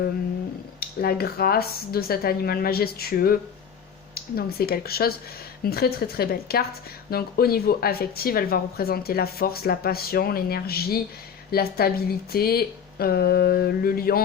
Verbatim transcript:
euh, la grâce de cet animal majestueux. Donc c'est quelque chose, une très très très belle carte. Donc au niveau affectif, elle va représenter la force, la passion, l'énergie, la stabilité, euh, le lion.